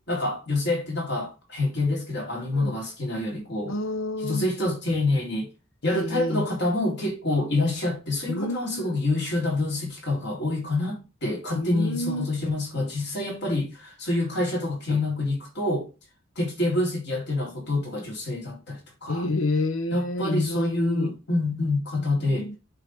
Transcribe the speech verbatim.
なんか女性ってなんか偏見ですけど編み物が好きなよりあこう、一つあ、一つ丁寧にやるタイプのええ方も結構いらっしゃって、そううーいう方はすごくん、優秀な分析官が多いかなってう勝手に想像ーん、してますが、実際やっぱりそういう会社とか見学に行くと、適定分析やってるのはほとんどが女性だったりとか、やっぱええりそういう、意外。うんうん、方で、